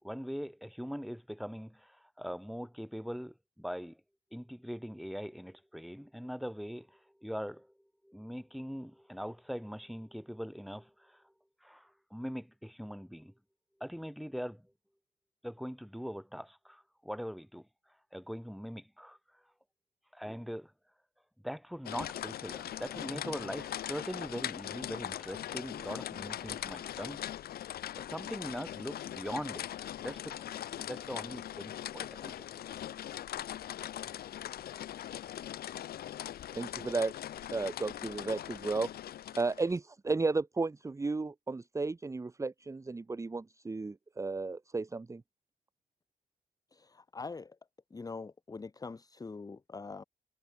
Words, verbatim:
One way a human is becoming uh, more capable by integrating A I in its brain. Another way, you are making an outside machine capable enough mimic a human being. Ultimately, they are they're going to do our task, whatever we do. They're going to mimic, and uh, that would not fulfill us. That will make our life certainly very easy, very interesting. A lot of new things might come, but something must look beyond it. That's the that's the only thing point. Thank you for that, uh, Doctor Vivek, as well. Uh, any any other points of view on the stage? Any reflections? Anybody wants to uh, say something? I, you know, when it comes to uh,